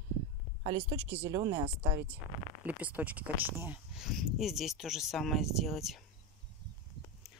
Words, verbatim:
А листочки зеленые оставить. Лепесточки точнее. И здесь то же самое сделать.